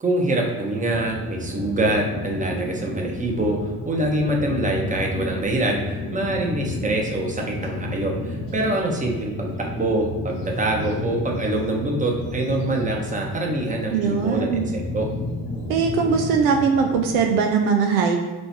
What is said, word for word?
Kung hirap huminga, may sugat, nanlalagas ang balahibo, o laging matamlay kahit walang dahilan, maaaring may stress o sakit ng hayop. Pero ang simpleng pagtakbo, pagtatago o pag-alog ng buntot ay normal lang sa karamihan ng ibon at Yun. insekto. Eh, kung gusto namin mag-obserba ng mga hayop,